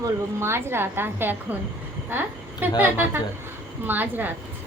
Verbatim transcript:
বলবো মাঝরাত আর এখন হ্যাঁ মাঝরাত